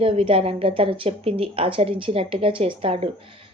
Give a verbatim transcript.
విధానంగా తను చెప్పింది ఆచరించినట్టుగా చేస్తాడు.